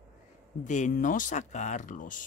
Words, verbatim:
de no sacarlos.